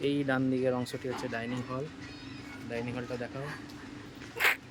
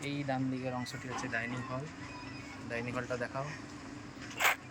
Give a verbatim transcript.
এই ডান দিকের অংশটি হচ্ছে ডাইনিং হল। ডাইনিং হলটা দেখাও।